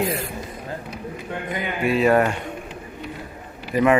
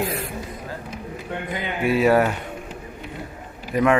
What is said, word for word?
the uh, the American